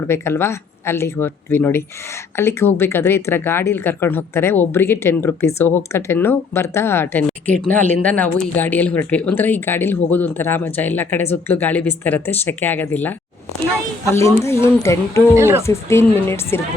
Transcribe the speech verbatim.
ನೋಡಬೇಕಲ್ವಾ, ಅಲ್ಲಿಗೆ ಹೋದ್ವಿ ನೋಡಿ. ಅಲ್ಲಿಗೆ ಹೋಗಬೇಕಾದ್ರೆ ಈ ಥರ ಗಾಡಿಯಲ್ಲಿ ಕರ್ಕೊಂಡು ಹೋಗ್ತಾರೆ. ಒಬ್ಬರಿಗೆ ಟೆನ್ ರುಪೀಸು, ಹೋಗ್ತಾ ಟೆನ್ನು ಬರ್ತಾ ಟೆನ್ ಟಿಕೆಟ್ನ. ಅಲ್ಲಿಂದ ನಾವು ಈ ಗಾಡಿಯಲ್ಲಿ ಹೊರಟ್ವಿ. ಒಂಥರ ಈ ಗಾಡಿಯಲ್ಲಿ ಹೋಗೋದು ಒಂಥರ ಮಜಾ. ಎಲ್ಲ ಕಡೆ ಸುತ್ತಲೂ ಗಾಳಿ ಬೀಸ್ತಾ ಇರುತ್ತೆ, ಸೆಕೆ ಆಗೋದಿಲ್ಲ. ಅಲ್ಲಿಂದ ಏನು ಟೆನ್ ಟು ಫಿಫ್ಟೀನ್ ಮಿನಿಟ್ಸ್ ಇರ್ಬೋದು